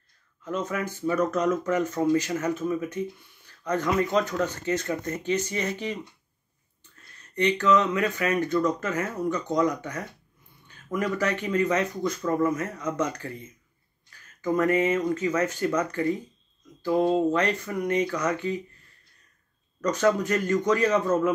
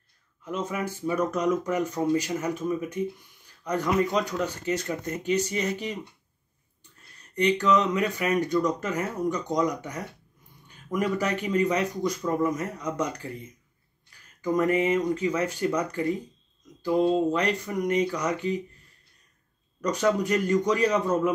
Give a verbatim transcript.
Hello friends, मैं doctor Alok Patel from mission health homeopathy. आज हम एक और छोटा सा केस करते हैं। केस ये है कि एक मेरे फ्रेंड जो डॉक्टर हैं उनका कॉल आता है। उन्होंने बताया कि मेरी वाइफ को कुछ प्रॉब्लम है, आप बात करिए। तो मैंने उनकी वाइफ से बात करी तो वाइफ ने कहा कि डॉक्टर साहब मुझे ल्यूकोरिया का प्रॉब्लम